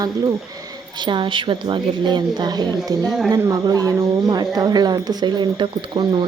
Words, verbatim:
ಆಗಲೂ ಶಾಶ್ವತವಾಗಿರಲಿ ಅಂತ ಹೇಳ್ತೀನಿ. ನನ್ನ ಮಗಳು ಏನೋ ಮಾಡ್ತಾವಳ ಅಂತ ಸೈಲೆಂಟಾಗಿ ಕುತ್ಕೊಂಡು ನೋಡಿ